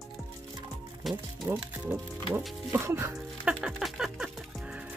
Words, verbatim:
Whoop, whoop, whoop, whoop, whoop.